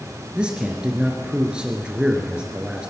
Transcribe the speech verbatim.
This camp did not prove so dreary as the last